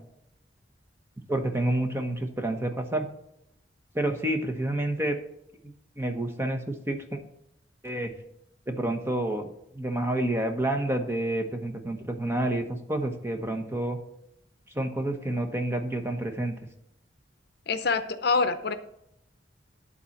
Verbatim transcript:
porque tengo mucha, mucha esperanza de pasar. Pero sí, precisamente me gustan esos tips como de, de pronto de más habilidades blandas, de presentación personal y esas cosas que de pronto son cosas que no tenga yo tan presentes. Exacto. Ahora, por